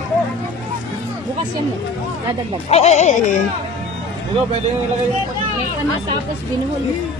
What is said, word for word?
Bukas yan mo. Dadagdag. Ay, ay, ay, ay. Ikaw, pwede nyo ilagay yung... May kama tapos binuhol.